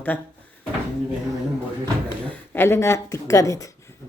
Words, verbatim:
Şimdi benim elim boşa çıkacak. Eline dikkat et.